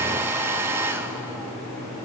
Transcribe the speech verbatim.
(no speech)